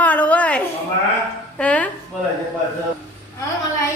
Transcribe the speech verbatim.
พ่อเลยเว้ยเมื่อไหร่จะเปิดเทอมอะไร